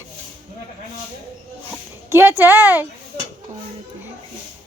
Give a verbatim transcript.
কি হয়েছে?